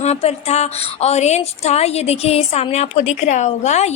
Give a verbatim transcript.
वहाँ पर था ऑरेंज था। ये देखिए ये सामने आपको दिख रहा होगा।